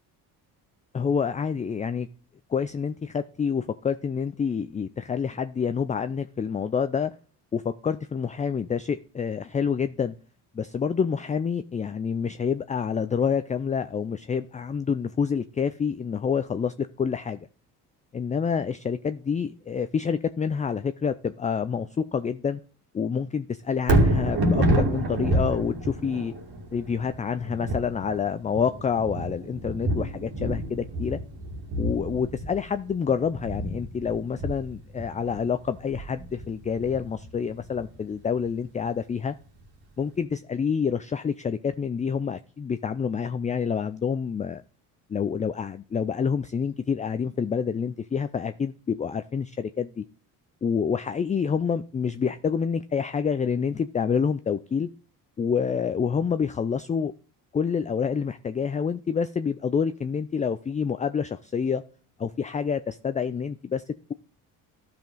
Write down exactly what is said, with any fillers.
هو عادي يعني كويس إن أنتِ خدتِ وفكّرتِ إن أنتِ ي تخلّي حد ينوب عنِّك في الموضوع ده، وفكّرتِ في المحامي ده شيء آه، حلو جدًا، بس برضه المحامي يعني مش هيبقى على دراية كاملة أو مش هيبقى عنده النفوذ الكافي إن هو يخلّص لِك كل حاجة. إنما الشركات دي آآ في شركات منها على فكرة بتبقى موثوقة جدًا، وممكن تسألي عنها بأكتر من طريقة، وتشوفي ريفيوهات عنها مثلًا على مواقع وعلى الإنترنت وحاجات شبه كده كتيرة، و وتسألي حد مجرّبها، يعني أنتِ لو مثلًا آآ على علاقة بأي حد في الجالية المصرية مثلًا في الدولة اللي أنتِ قاعدة فيها، ممكن تسأليه يرشّح لِك شركات من دي، هم أكيد بيتعاملوا معاهم يعني لو عندهم لو لو قعد لو بقى لهم سنين كتير قاعدين في البلد اللي أنتِ فيها، فأكيد بيبقوا عارفين الشركات دي، و وحقيقي هم مش بيحتاجوا منِّك أي حاجة غير إن أنتِ بتعملي لهم توكيل، و وهُم بيخلّصوا كل الأوراق اللي محتاجاها، وأنتِ بس بيبقى دورِك إن أنتِ لو في مقابلة شخصية أو في حاجة تستدعي إن أنتِ بس تكو